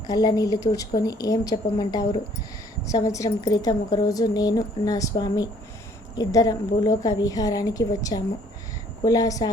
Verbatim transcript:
కళ్ళ నీళ్లు తుడుచుకొని, ఏం చెప్పమంటారు? సంవత్సరం క్రితం ఒకరోజు నేను, నా స్వామి ఇద్దరం భూలోక విహారానికి వచ్చాము. కులాసా